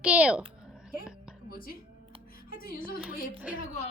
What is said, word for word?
깨요. 개? 뭐지? 하여튼 윤서 뭐 예쁘게 하고